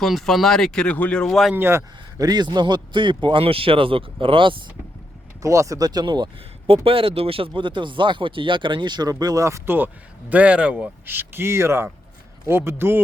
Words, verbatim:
фонарики регулювання різного типу. А ну ще разок. Раз. Клас, і дотягнуло. Попереду ви зараз будете в захваті, як раніше робили авто. Дерево, шкіра, обдув.